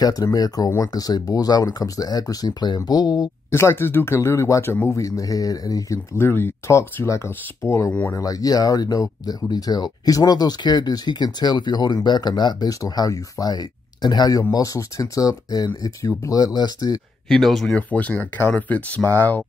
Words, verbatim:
Captain America, or one could say Bullseye when it comes to accuracy and playing bull. It's like this dude can literally watch a movie in the head and he can literally talk to you like a spoiler warning. Like, yeah, I already know that who needs help. He's one of those characters, he can tell if you're holding back or not based on how you fight and how your muscles tense up. And if you're bloodlusted, he knows when you're forcing a counterfeit smile.